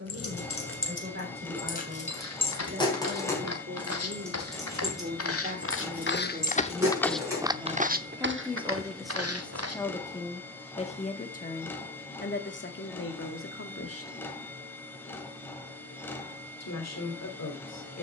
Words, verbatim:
Heracles ordered the servants to tell the king that he had returned and that the second labor was accomplished. Smashing of boats.